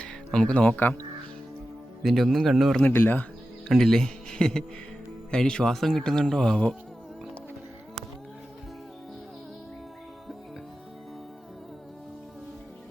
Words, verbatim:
നമുക്ക് നോക്കാം. ഇതിൻ്റെ ഒന്നും കണ്ണു തുറന്നിട്ടില്ല, കണ്ടില്ലേ? അതിന് ശ്വാസം കിട്ടുന്നുണ്ടോ ആവോ?